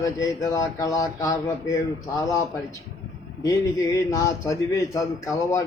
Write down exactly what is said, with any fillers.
రచయితల కళాకారుల పేరు చాలా పరిచయం. దీనికి నా చదివే చదువు కలవాడు